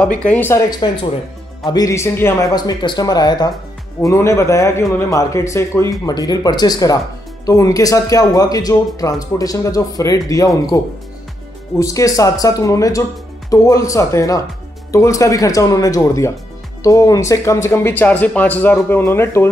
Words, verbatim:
अभी कई सारे एक्सपेंस हो रहे हैं। अभी रिसेंटली हमारे पास में एक कस्टमर आया था, उन्होंने बताया कि उन्होंने मार्केट से कोई मटेरियल परचेस करा, तो उनके साथ क्या हुआ कि जो ट्रांसपोर्टेशन का जो फ्रेट दिया उनको, उसके साथ साथ उन्होंने जो टोल्स आते हैं ना, टोल्स का भी खर्चा उन्होंने जोड़ दिया। तो उनसे कम से कम भी चार से पाँच हज़ार रुपये उन्होंने टोल